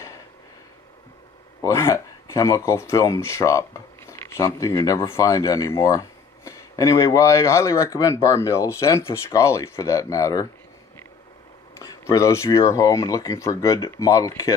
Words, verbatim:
chemical film shop. Something you never find anymore. Anyway, well, I highly recommend Bar Mills, and Fiscali for that matter, for those of you who are home and looking for good model kits.